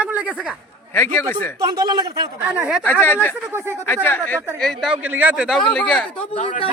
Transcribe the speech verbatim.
আগুন লেগেছে গা হে কি কইছে তখন দলা লাগে থাকতো না হে তো আগুন লাগছে তো কইছে আচ্ছা এই দাও কে লিগাতে দাও কে লিগা